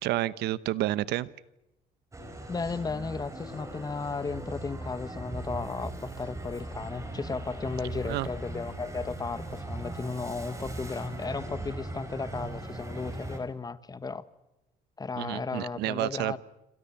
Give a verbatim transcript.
Ciao Enki, tutto bene te? Bene, bene, grazie. Sono appena rientrato in casa, sono andato a portare fuori il cane. Ci siamo fatti un bel giretto Ah, oggi, abbiamo cambiato parco, siamo andati in uno un po' più grande. Era un po' più distante da casa, ci siamo dovuti arrivare in macchina, però era, mhm. Ne, era ne è bello valsa la, grande.